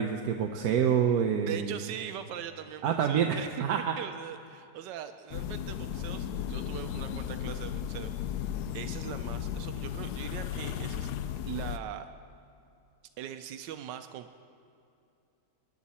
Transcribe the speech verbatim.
dices que boxeo. Eh... De hecho, sí, iba para allá también. Ah, boxeo. También. O sea, realmente boxeo, yo tuve una cuarta clase de boxeo. Esa es la más, eso, yo creo, yo diría que ese es la, el ejercicio más complejo